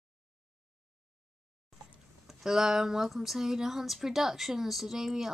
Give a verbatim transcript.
Hello and welcome to Hayden Hunter Productions. Today we are